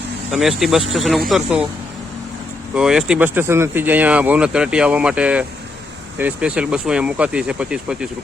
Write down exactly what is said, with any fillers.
તમે ST bus station ઉતરશો તો ST bus સ્ટેશનથી જ અહીંયા ભવનાથ તળેટી આવવા માટે તેની સ્પેશિયલ બસો અહીંયા મુકાતી છે પચીસ પચીસ રૂપિયા